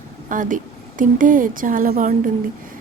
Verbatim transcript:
అది తింటే చాలా బాగుంటుంది.